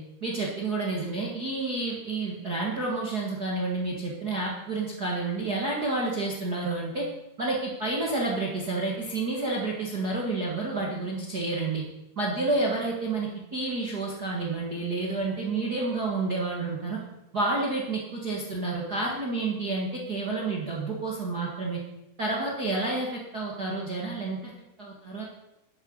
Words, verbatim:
మీరు చెప్పింది గూడా నిజమే. ఈ ఈ బ్రాండ్ ప్రమోషన్స్ కానివ్వండి, మీరు చెప్పిన యాప్ గురించి కానివ్వండి, ఎలాంటి వాళ్ళు చేస్తున్నారు అంటే, మనకి పైన సెలబ్రిటీస్ ఎవరైతే సినీ సెలబ్రిటీస్ ఉన్నారో వీళ్ళెవ్వరు వాటి గురించి చెయ్యరండి. మధ్యలో ఎవరైతే మనకి టీవీ షోస్ కానివ్వండి, లేదు అంటే మీడియంగా ఉండేవాళ్ళుంటారో, వాళ్ళు వీటిని ఎక్కువ చేస్తున్నారు. కారణం ఏంటి అంటే, కేవలం ఈ డబ్బు కోసం మాత్రమే. తర్వాత ఎలా ఎఫెక్ట్ అవుతారో, జనాలు ఎంత ఎఫెక్ట్ అవుతారో